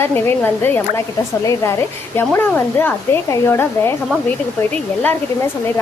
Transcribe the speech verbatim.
நிவின் வந்து யமுனா கிட்ட சொல்லிடுறாரு. யமுனா வந்து அதே கையோட வேகமாக வீட்டுக்கு போயிட்டு எல்லார்கிட்டையுமே சொல்லிடுறாரு.